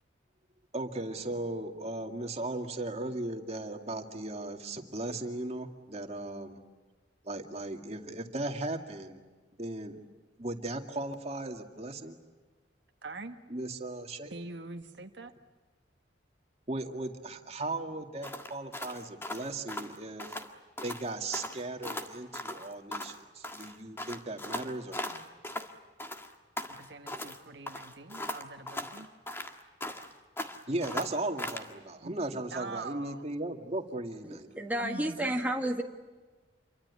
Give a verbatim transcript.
Okay, so uh, Miss Autumn said earlier that about the uh, if it's a blessing, you know, that um, like like if if that happened, then would that qualify as a blessing, Sorry? Miss uh, Shay? Can you restate that? Would, would how would that qualify as a blessing if they got scattered into all nations? Do you think that matters or not? Pertaining to forty-eight nineteen, how is that a blessing? Yeah, that's all we're talking about. I'm not trying to talk about anything else but forty-eight nineteen. No, he's saying how is it